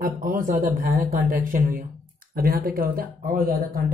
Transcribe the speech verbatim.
अब और ज़्यादा भयानक कॉन्ट्रैक्शन हुई। अब यहाँ पे क्या होता है, और ज़्यादा